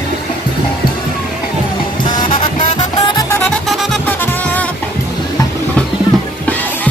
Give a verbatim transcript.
(no speech)